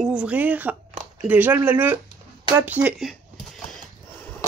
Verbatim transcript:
ouvrir déjà le papier.